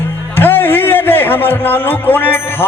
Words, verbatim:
हमर नानू कोने